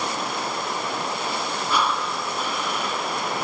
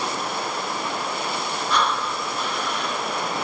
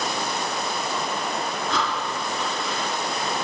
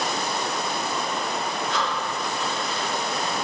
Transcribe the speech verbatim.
(no speech)